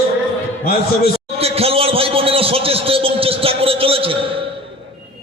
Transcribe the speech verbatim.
খেলোয়াড় ভাই বোনেরা সচেষ্ট এবং চেষ্টা করে চলেছে।